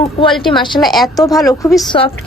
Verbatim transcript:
quality মাশাআল্লাহ এত ভালো, খুবই সফট